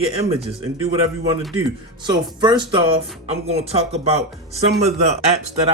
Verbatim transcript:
your images and do whatever you want to do. So first off, I'm going to talk about some of the apps that I